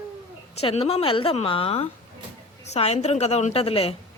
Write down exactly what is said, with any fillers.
చందమామ వెళ్దమ్మా, సాయంత్రం కదా ఉంటుందిలే.